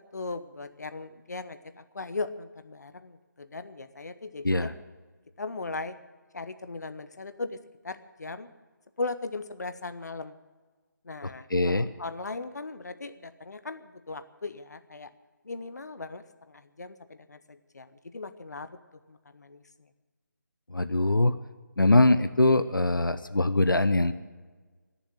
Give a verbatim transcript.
Tuh buat yang dia ngajak aku, "Ayo nonton bareng," gitu. Dan biasanya tuh jadinya Iya. kita mulai cari cemilan manisan itu di sekitar jam sepuluh atau jam sebelasan malam. Nah, kalau Oke. online kan berarti datangnya kan butuh waktu ya, kayak minimal banget setengah jam sampai dengan sejam. Jadi makin larut tuh makan manisnya. Waduh, memang itu, eee, sebuah godaan yang